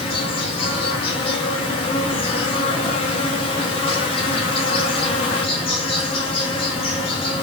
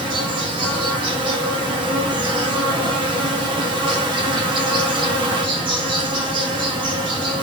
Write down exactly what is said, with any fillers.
(no speech)